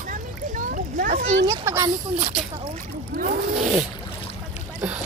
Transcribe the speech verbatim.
Mas init pag ani kung gusto ka oh.